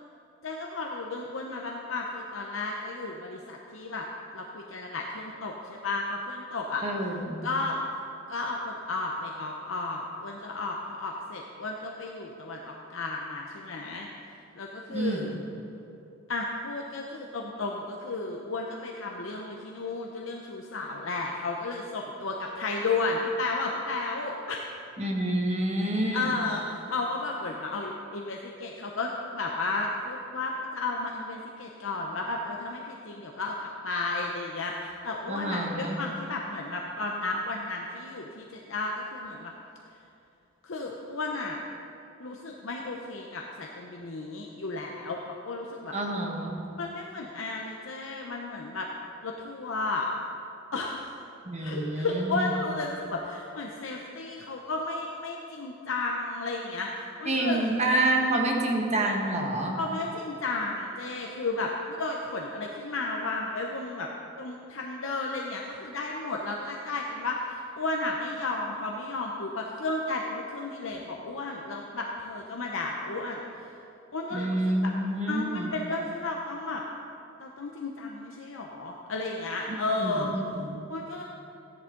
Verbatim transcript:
เจ๊ก็พอรู้เบื้องต้นมาบ้างป่ะคือตอนแรกก็อยู่บริษัทที่แบบเราคุยกันหลายเครื่องตกใช่ปะพอเครื่องตกอ่ะเอก็อก็เอาคนออกไปออกออกอ้วนก็ออกพอออกเสร็จอ้วนก็ไปอยู่ตะวันออกกลางมาใช่ไหมแล้วก็คือือมอ่ะพูดก็คือตรงๆก็คืออ้วนก็ไปทำเรื่องไปที่นู่นก็เรื่องชู้สาวแหละเขาก็เลยส่งตัวกลับไทยด่วนพี่แป๊วอ่ะพี่แป๊ว อืเออมเขาก็แบบเหมือนมาเอาอินเวส i ิเกตเขาก็แบบว่าพูดว่าจะเอามาอินเวส i ิเกตก่อนว่าแบบเออถ้าไม่ผิดจริงเดี๋ยวก็เอากลับไปอะไรอย่างเงี้ยแต่อ้อ่วนอะด้วยความาที่แบบเหมือนแบบตอนนั้นวันนั้นที่อยู่ที่เจด้าก็คือเหมือนแบบคืออ้วนอะรู้สึกไม่โอเคกับสายการบินนี้อยู่แล้วเพราะอ้วนรู้สึกแบบอ่าฮะมันไม่เหมือนแอร์นี่เจ้มันเหมือนแบบรถทัวร์อะ อืคืออ้วนรู้สึกแบบเหมือนเซฟตี้เขาก็ไม่ไม่จริงจังอะไรอย่างเงี้ยมัจนริก็งเลยป้าเขาไม่จริงจังเหรอเขาไม่จริงจังเจ้คือแบบผู้โดยขนอะไรขึ้นมาวางไว้บนแบบตรงทางเดินอะไรเงี้ยก็คือได้หมดแล้วก็กลายเป็นว่าอ้วนอะไม่ยอมเขาไม่ยอมปุ๊บแบบเครื่องกลายเป็นว่าเครื่องดีเลย์ของอ้วนแล้วแบบเธอก็มาด่าอ้วนอ้วนก็อืเลยรู้สึกแบบเอ้ามันเป็นมเรื่องที่เราต้องแบบเราต้องจริงจังไม่ใช่หรออะไรอย่างเงี้ยเออือมอ้วนก็